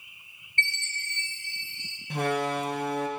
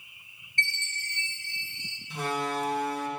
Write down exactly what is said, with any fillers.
(no speech)